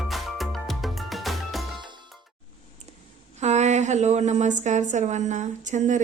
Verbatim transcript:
Hi hello नमस्कार सर्वांना. छंद